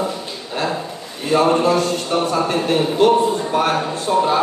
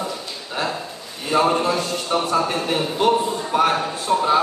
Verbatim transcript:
né? E onde nós estamos atendendo todos os bairros de Sobral.